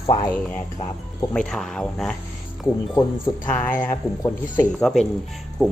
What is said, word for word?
ไฟนะครับพวกไม้เท้านะกลุ่มคนสุดท้ายนะครับกลุ่มคนที่สี่ก็เป็นกลุ่ม